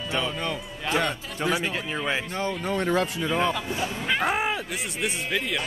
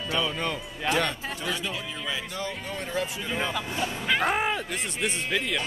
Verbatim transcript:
No, no. Yeah. yeah. Don't let me no, get in your way. No, no interruption at all. Ah, this is this is video.